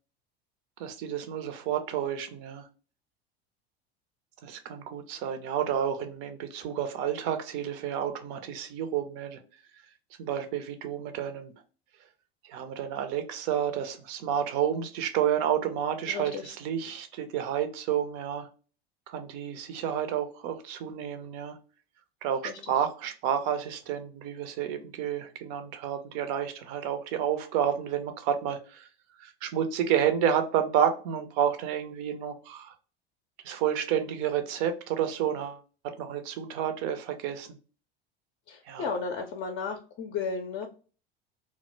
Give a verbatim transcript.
dass die das nur so vortäuschen, ja. Das kann gut sein, ja, oder auch in in Bezug auf Alltagshilfe, Automatisierung, ne? Zum Beispiel wie du mit deinem ja, mit deiner Alexa, das Smart Homes, die steuern automatisch halt Richtig. das Licht, die die Heizung, ja. Kann die Sicherheit auch auch zunehmen, ja. Oder auch Richtig. Sprach Sprachassistenten, wie wir sie eben ge genannt haben, die erleichtern halt auch die Aufgaben, wenn man grad mal schmutzige Hände hat beim Backen und braucht dann irgendwie noch das vollständige Rezept oder so und hat noch 'ne Zutat, äh, vergessen. Ja, Ja. und dann einfach mal nachgoogeln, ne?